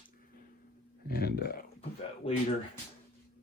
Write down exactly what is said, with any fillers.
And uh, put that later.